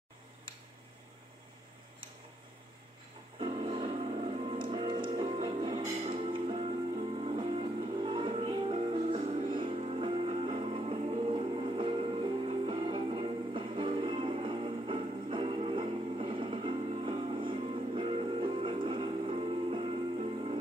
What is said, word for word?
(no speech)